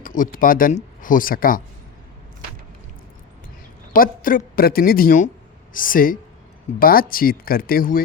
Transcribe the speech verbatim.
उत्पादन हो सका। पत्र प्रतिनिधियों से बातचीत करते हुए